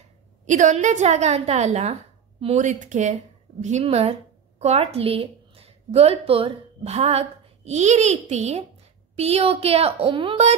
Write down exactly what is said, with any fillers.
ಇದೊಂದೇ ಜಾಗ ಅಂತ ಅಲ್ಲ, ಮೂರಿತ್ಕೆ, ಭೀಮರ್, ಕ್ವಾಟ್ಲಿ, ಗೋಲ್ಪುರ್, ಭಾಗ್ ಈ ರೀತಿ ಪಿ ಒ ಕೆಯ ಒಂಬತ್ತು